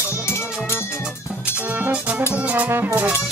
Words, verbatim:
(no speech)